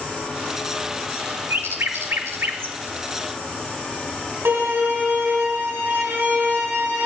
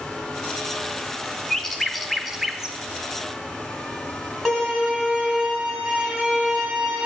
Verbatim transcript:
(no speech)